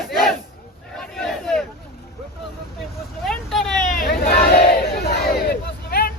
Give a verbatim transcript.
వెంటనే